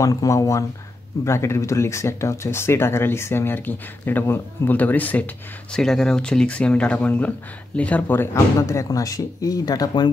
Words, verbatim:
One comma one ব্র্যাকেটের ভিতরে লিখছি, একটা হচ্ছে সেট আকারে লিখছি আমি আর কি, যেটা বলতে পারি সেট সেট আকারে হচ্ছে লিখছি আমি ডাটা পয়েন্টগুলো। লেখার পরে আপনাদের এখন আসি এই ডাটা পয়েন্ট